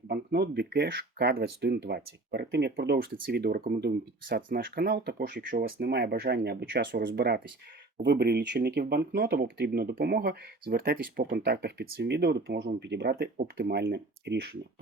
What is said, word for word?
Банкнот Bcash К двадцять один двадцять. Перед тим, як продовжити це відео, рекомендуємо підписатися на наш канал. Також, якщо у вас немає бажання або часу розбиратись у виборі лічильників банкнот або потрібна допомога, звертайтесь по контактах під цим відео, допоможемо підібрати оптимальне рішення.